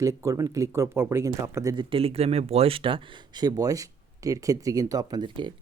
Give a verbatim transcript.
Click করবেন। Click করার পরপরই কিন্তু আপনাদের যে টেলিগ্রামে ভয়েসটা সেই ভয়েসের ক্ষেত্রে কিন্তু আপনাদেরকে